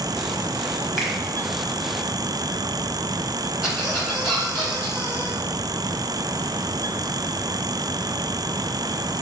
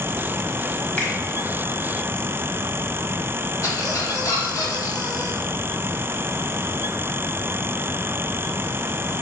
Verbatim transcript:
(no speech)